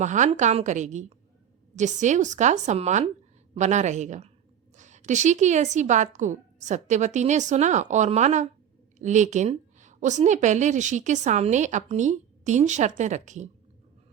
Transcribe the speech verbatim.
महान काम करेगी, जिससे उसका सम्मान बना रहेगा। ऋषि की ऐसी बात को सत्यवती ने सुना और माना, लेकिन उसने पहले ऋषि के सामने अपनी तीन शर्तें रखी।